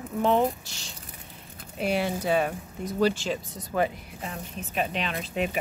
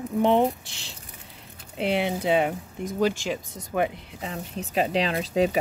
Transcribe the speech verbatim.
mulch and uh, these wood chips is what um, he's got down, or they've got